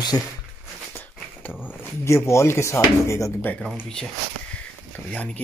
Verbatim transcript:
से, तो ये वॉल के साथ लगेगा बैकग्राउंड पीछे, तो यानी कि